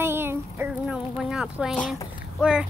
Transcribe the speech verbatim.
playing, or no, we're not playing. We're